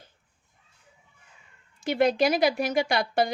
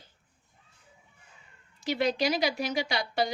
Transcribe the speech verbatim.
कि वैज्ञानिक अध्ययन का तात्पर्य